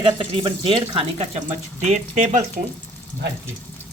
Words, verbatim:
तकरीबन डेढ़ खाने का चम्मच, डेढ़ टेबल स्पून भर के